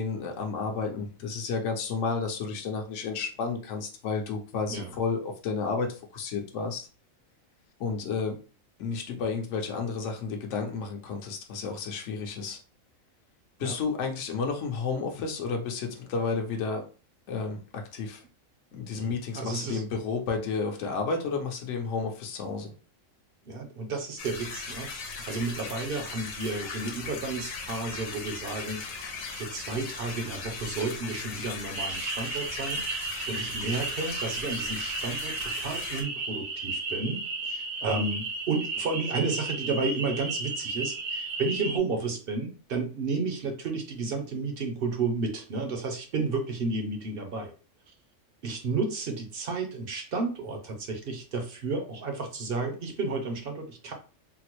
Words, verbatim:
äh, am Arbeiten. Das ist ja ganz normal, dass du dich danach nicht entspannen kannst, weil du quasi Ja. voll auf deine Arbeit fokussiert warst und äh, nicht über irgendwelche andere Sachen dir Gedanken machen konntest, was ja auch sehr schwierig ist. Bist Ja. du eigentlich immer noch im Homeoffice oder bist du jetzt mittlerweile wieder ähm, aktiv? Diese Meetings Also machst es du die im ist, Büro bei dir auf der Arbeit oder machst du die im Homeoffice zu Hause? ja, und das ist der Witz. Ne? Also mittlerweile haben wir so eine Übergangsphase, wo wir sagen, so zwei Tage in der Woche sollten wir schon wieder am normalen Standort sein. Und ich merke, dass ich an diesem Standort total unproduktiv bin. Ähm, und vor allem eine Sache, die dabei immer ganz witzig ist, wenn ich im Homeoffice bin, dann nehme ich natürlich die gesamte Meetingkultur mit. Ne? Das heißt, ich bin wirklich in jedem Meeting dabei. Ich nutze die Zeit im Standort tatsächlich dafür, auch einfach zu sagen, ich bin heute am Standort, ich kann